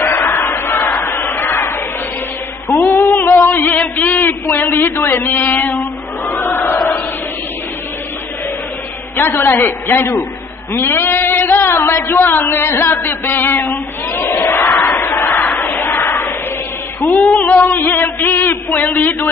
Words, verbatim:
土某眼比本的对面。讲出来嘿，讲住，面个没装个拉的病，土某眼比本的对。